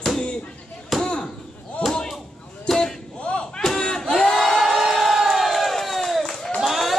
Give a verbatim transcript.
สี่ห้าหกเจ็ด